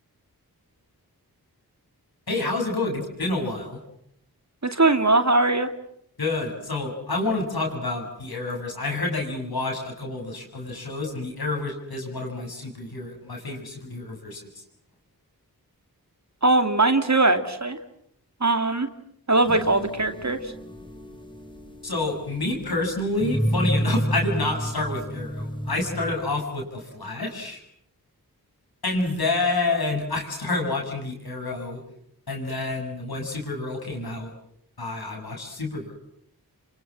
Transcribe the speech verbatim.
Hey, how's it going? It's been a while. It's going well. How are you? Good. So I wanted to talk about the Arrowverse. I heard that you watched a couple of the sh- of the shows, and the Arrowverse is one of my superhero, my favorite superhero verses. Oh, mine too, actually. Um, I love like all the characters. So me personally, funny enough, I did not start with Arrow. I started off with the Flash, and then I started watching the Arrow, and then when Supergirl came out, I, I watched Supergirl.